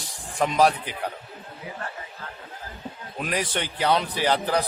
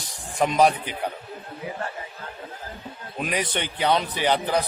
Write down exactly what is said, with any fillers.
संवाद के कारण। उन्नीस सौ इक्यावन से यात्रा